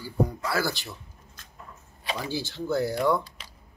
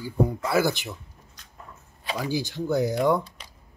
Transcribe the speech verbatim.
이 보면 빨갛죠. 완전히 찬 거예요.